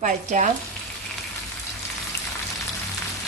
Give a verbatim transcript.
വഴറ്റാം.